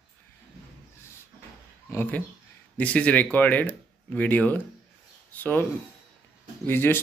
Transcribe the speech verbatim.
Okay, this is recorded video, so we just